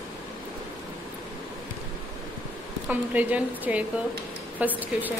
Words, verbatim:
Come present, check first question.